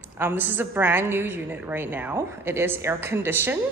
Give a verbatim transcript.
Um, this is a brand new unit right now. It is air conditioned.